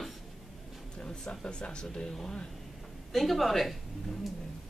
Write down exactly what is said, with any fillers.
Tem um saco, você acha dele lá? Think about it. Mm-hmm.